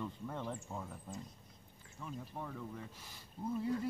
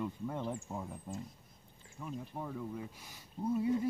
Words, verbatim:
Don't smell that part, I think. Tony, how far over there? Ooh, you did.